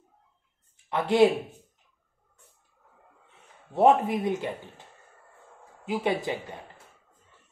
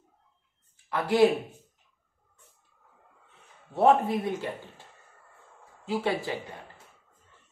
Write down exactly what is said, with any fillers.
again what we will get it. You can check that.